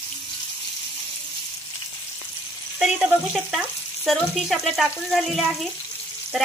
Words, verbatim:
तर इथं बघू शकता सर्व फिश आपल्या टाकून झालेल्या आहेत.